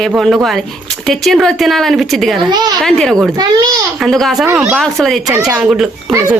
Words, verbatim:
రేపు వండుకోవాలి. తెచ్చిన రోజు తినాలనిపించింది కదా, కానీ తినకూడదు. అందుకోసం బాక్స్లో తెచ్చాను చాలా గుడ్లు.